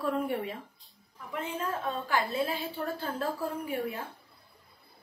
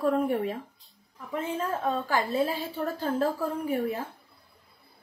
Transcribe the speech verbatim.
करून घेऊया. आपण ह्याला काढलेलं आहे, थोडं थंड करून घेऊया.